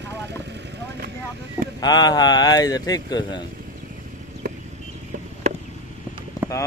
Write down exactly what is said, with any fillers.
હા હા આવી જાય ઠીક છે.